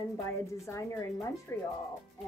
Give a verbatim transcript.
by a designer in Montreal.